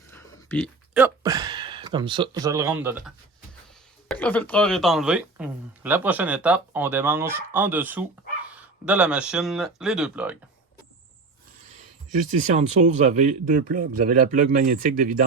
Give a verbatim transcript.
Puis, hop, comme ça, je le rentre dedans. Le filtreur est enlevé. La prochaine étape, on démanche en dessous de la machine les deux plugs. Juste ici en dessous, vous avez deux plugs. Vous avez la plug magnétique de vidange.